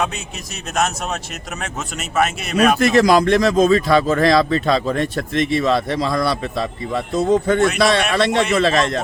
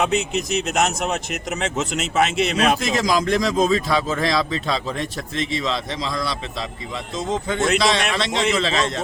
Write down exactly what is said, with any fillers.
अभी किसी विधानसभा क्षेत्र में घुस नहीं पाएंगे। मूर्ति के मामले में वो भी ठाकुर हैं, आप भी ठाकुर हैं, छतरी की बात है, महाराणा प्रताप की बात, तो वो फिर इतना अड़ंगा क्यों लगाया जा रहा है?